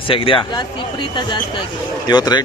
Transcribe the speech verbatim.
ಜಾಸ್ತಿ ಆಗಿದೆಯಾ? ಜಾಸ್ತಿ ವಿಪರೀತ ಜಾಸ್ತಿ ಆಗಿದೆ ಇವತ್ತು ರೇಟ್